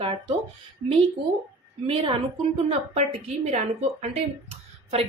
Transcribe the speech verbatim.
కార్డ్తో మీకు మీరు అనుకుంటున్నప్పటికీ మీరు అనుకో అంటే ఫర్